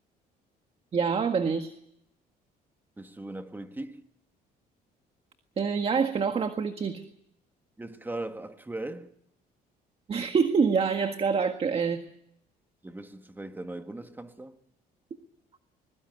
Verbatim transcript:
Ja, bin ich. Bist du in der Politik? Äh, ja, ich bin auch in der Politik. Jetzt gerade aktuell? Ja, jetzt gerade aktuell. Hier bist du zufällig der neue Bundeskanzler?